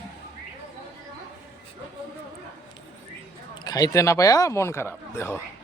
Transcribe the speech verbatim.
খাইতে না পায়া মন খারাপ, দেখো।